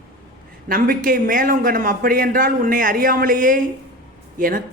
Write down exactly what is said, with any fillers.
நம்பிக்கை மேலோங்கணும். அப்படியென்றால் உன்னை அறியாமலேயே எனக்கு